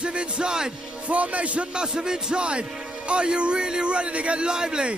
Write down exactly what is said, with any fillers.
Inside, formation massive inside. Are you really ready to get lively?